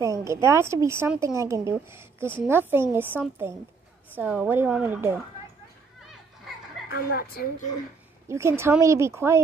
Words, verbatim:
thing. There has to be something I can do, because nothing is something. So, what do you want me to do? I'm not telling you. You can tell me to be quiet.